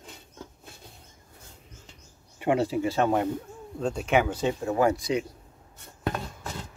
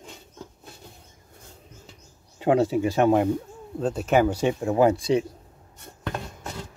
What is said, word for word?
Trying to think of some way let the camera sit, but I won't sit.